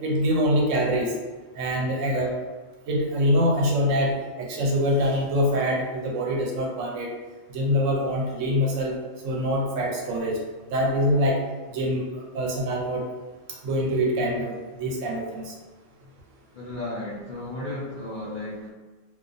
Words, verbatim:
it give only calories, and uh, it uh, you know assure that extra sugar turn into a fat if the body does not burn it. Gym lover want lean muscle, so not fat storage. That is like gym person are not going to eat kind of these kind of things. Right. So what do you uh, like?